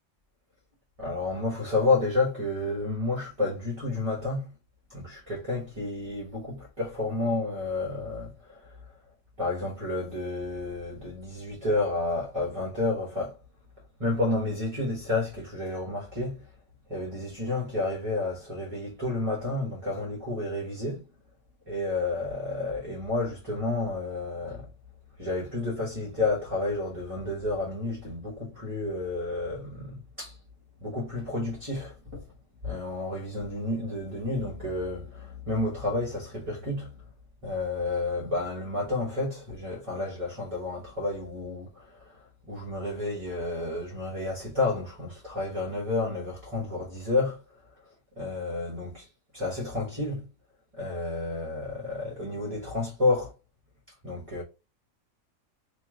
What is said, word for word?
Alors moi, faut savoir déjà que moi, je suis pas du tout du matin. Donc je suis quelqu'un qui est beaucoup plus performant, euh, par exemple de, de dix-huit heures à, à vingt heures. Enfin, même pendant mes études, et cetera, c'est quelque chose que j'avais remarqué. Il y avait des étudiants qui arrivaient à se réveiller tôt le matin, donc avant les cours, ils révisaient. Et, euh, et moi, justement, euh, j'avais plus de facilité à travailler, genre de vingt-deux heures à minuit, j'étais beaucoup plus, euh, beaucoup plus productif euh, en révision du nu- de, de nuit. Donc, euh, même au travail, ça se répercute. Euh, ben, le matin, en fait, j'ai- enfin, là, j'ai la chance d'avoir un travail où, où je me réveille, euh, je me réveille assez tard. Donc, je commence le travail vers neuf heures, neuf heures trente, voire dix heures. Euh, donc, c'est assez tranquille. Euh, au niveau des transports, donc, euh,